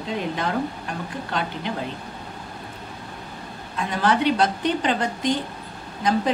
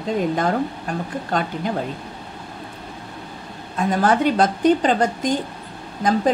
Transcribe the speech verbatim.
எல்லாரும் நமக்கு காட்டின வழி. அந்த மாதிரி பக்தி பிரபத்தி நம்ப